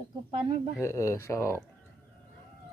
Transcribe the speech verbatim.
Kepan ba? Heeh, sok.